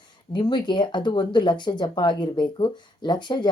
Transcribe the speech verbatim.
ನಿಮಗೆ ಅದು ಒಂದು ಲಕ್ಷ ಜಪ ಆಗಿರಬೇಕು. ಲಕ್ಷ ಜಪ